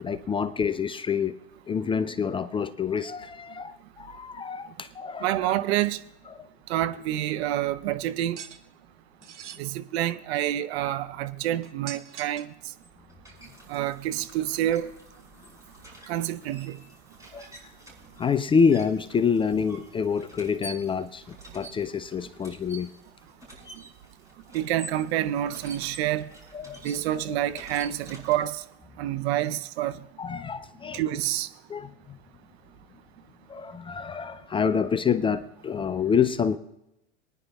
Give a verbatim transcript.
like mortgage history influence your approach to risk? My mortgage thought we uh, budgeting discipline. I uh, urgent my kinds uh, kids to save consistently. I see. I'm still learning about credit and large purchases responsibly. We can compare notes and share research like hands records and files for cues. I would appreciate that. Uh, will some